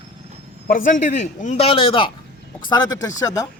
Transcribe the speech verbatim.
Present ఇది ఉందా లేదా ఒకసారి అయితే టెస్ట్ చేద్దాం.